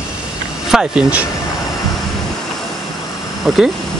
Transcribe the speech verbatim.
five inch. Okay.